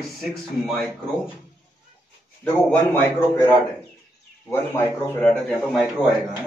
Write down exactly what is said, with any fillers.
six micro, देखो one micro farad है, one micro farad है, यहाँ पे माइक्रो आएगा है